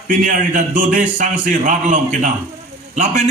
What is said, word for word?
Piniarida dode sangsi rarlong kinam. Lapen